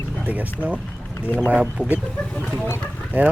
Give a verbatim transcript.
Tigas na oh. Hindi na mapugit. Ayan